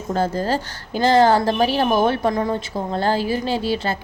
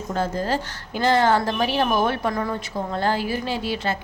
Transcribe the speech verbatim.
கூடாது. ஏன்னா அந்த மாதிரி நம்ம ஹோல்ட் பண்ணோன்னு வச்சுக்கோங்களேன், யூரினரி ட்ராக்ட்